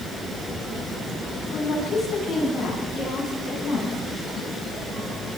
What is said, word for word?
When Marquisa came back, he asked at once,